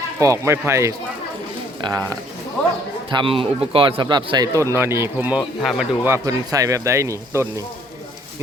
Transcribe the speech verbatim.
ปอกไม้ไผ่ทำอุปกรณ์สำหรับใส่ต้นนอนี่ผมพามาดูว่าเพิ่นใส่แบบใดนี่ต้นนี่